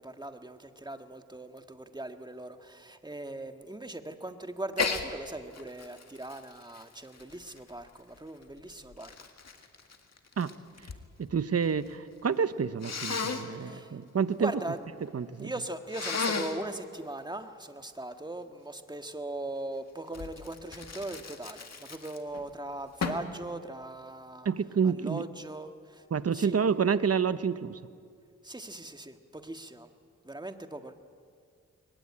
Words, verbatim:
parlato, abbiamo chiacchierato, molto, molto cordiali pure loro. E invece per quanto riguarda la natura, lo sai che pure a Tirana c'è un bellissimo parco, ma proprio un bellissimo parco. Ah, e tu sei... Quanto hai speso alla fine? Quanto tempo Guarda, e quanto io, so, io sono stato una settimana, sono stato, ho speso poco meno di quattrocento euro in totale, ma proprio tra viaggio, tra anche con alloggio. quattrocento euro con anche l'alloggio incluso? Sì, sì, sì, sì, sì, pochissimo, veramente poco.